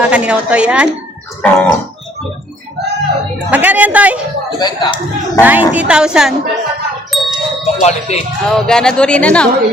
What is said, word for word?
Kanigaw to yan. Magkano yan, Toy? ninety thousand. Quality. Oh, gana do rin ano?